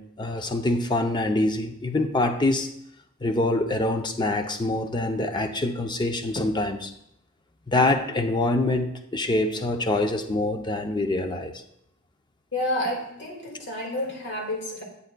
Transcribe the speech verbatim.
uh, something fun and easy. Even parties revolve around snacks more than the actual conversation sometimes. That environment shapes our choices more than we realize. Yeah, I think the childhood habits